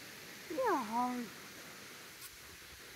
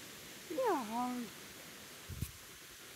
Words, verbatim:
Ja.